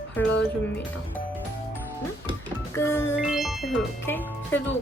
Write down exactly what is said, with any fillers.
발라줍니다. 끝! 그래서 이렇게 섀도우